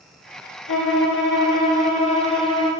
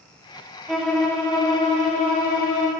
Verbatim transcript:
(no speech)